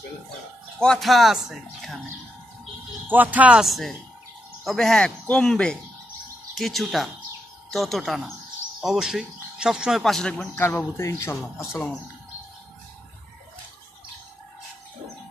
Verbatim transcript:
কথা আছে, এখানে কথা আছে, তবে হ্যাঁ কমবে কিছুটা, ততটা না। অবশ্যই সবসময় পাশে থাকবেন কারবাবুতে, ইনশাল্লাহ। আসসালামু আলাইকুম।